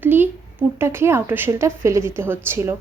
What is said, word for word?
পুটটা খেয়ে আউটার শেলটা ফেলে দিতে হচ্ছিল।